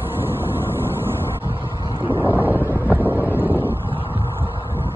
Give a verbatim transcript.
(no speech)